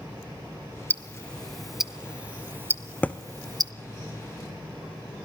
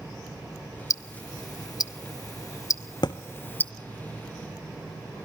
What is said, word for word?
(no speech)